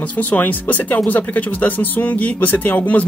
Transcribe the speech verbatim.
funções. Você tem alguns aplicativos da Samsung, você tem algumas